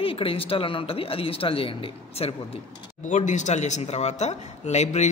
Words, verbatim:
ఇక్కడ ఇన్స్టాల్ అని ఉంటుంది, అది ఇన్స్టాల్ చేయండి సరిపోద్ది. బోర్డ్ ఇన్స్టాల్ చేసిన తర్వాత లైబ్రరీ